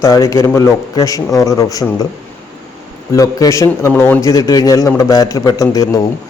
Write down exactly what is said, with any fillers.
താഴേക്ക് വരുമ്പോൾ ലൊക്കേഷൻ എന്ന് പറഞ്ഞൊരു ഓപ്ഷൻ ഉണ്ട്. ലൊക്കേഷൻ നമ്മൾ ഓൺ ചെയ്തിട്ട് കഴിഞ്ഞാൽ നമ്മുടെ ബാറ്ററി പെട്ടെന്ന് തീർന്നു പോകും.